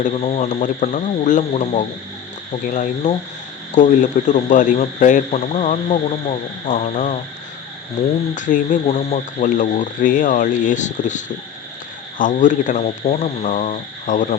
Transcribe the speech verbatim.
எடுக்கணும். அந்த மாதிரி பண்ணால் உள்ளம் குணமாகும். ஓகேங்களா? இன்னும் கோவிலில் போய்ட்டு ரொம்ப அதிகமாக ப்ரேயர் பண்ணோம்னா ஆன்மா குணமாகும். ஆனால் மூன்றையுமே குணமாக்க வல்ல ஒரே ஆள் இயேசு கிறிஸ்து. அவர்கிட்ட நம்ம போனோம்னா அவர்